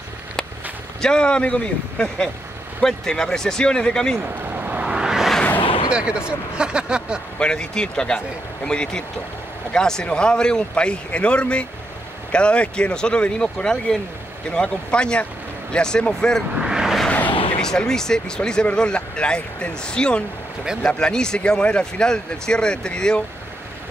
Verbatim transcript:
Ya, amigo mío. Cuénteme, apreciaciones de camino. ¿Poquita vegetación? Bueno, es distinto acá. Sí. Es muy distinto. Acá se nos abre un país enorme. Cada vez que nosotros venimos con alguien que nos acompaña, le hacemos ver, que visualice, visualice perdón, la, la extensión, tremendo, la planicie que vamos a ver al final del cierre de este video.